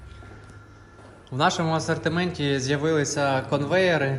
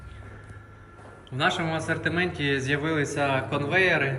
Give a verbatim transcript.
В нашому асортименті з'явилися конвеєри